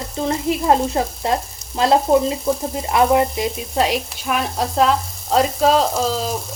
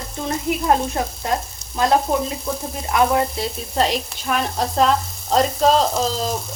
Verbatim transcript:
परतूनही घालू शकतात. मला फोडणीत कोथिंबीर आवडते, तिचा एक छान असा अर्क